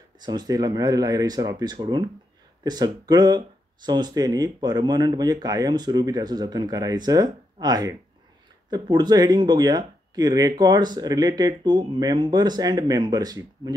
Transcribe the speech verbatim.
संस्थेला मिळालेलं आहे रजिस्ट्रार ऑफिसकडून, ते सगळं संस्थेने परमनंट म्हणजे कायमस्वरूपी त्याचं जतन करायचं आहे. तर पुढचं हेडिंग बघूया की records related two members and membership. म्हणजे